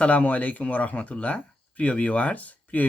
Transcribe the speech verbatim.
আসসালামু আলাইকুম ওয়া রাহমাতুল্লাহ। প্রিয় ভিউয়ার্স, প্রিয়